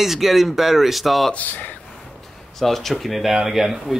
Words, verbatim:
It's getting better. It starts starts chucking it down again. We